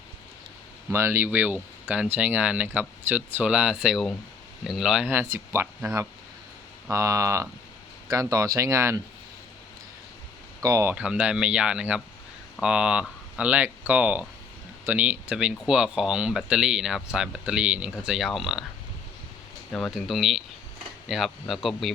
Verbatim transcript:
มารีวิวการใช้งานนะครับชุดโซล่าเซลล์หนึ่งร้อยห้าสิบวัตต์นะครับการต่อใช้งานก็ทำได้ไม่ยากนะครับอันแรกก็ตัวนี้จะเป็นขั้วของแบตเตอรี่นะครับสายแบตเตอรี่นี่เขาจะยาวมาเดี๋ยวมาถึงตรงนี้นะครับแล้วก็มี